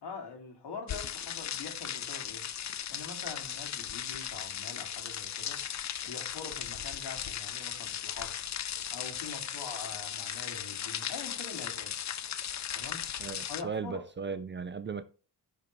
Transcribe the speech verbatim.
اه الحوار ده بس حصل بيحصل بسبب ايه؟ ان مثلا الناس بتيجي كعمال او حاجه زي كده، بيحفروا في المكان ده عشان يعملوا مثلا اصلاحات، او في مشروع آه، معماري بيتبني ايا كان اللي هيتعمل. تمام. آه، سؤال هيحفروا. بس سؤال يعني قبل ما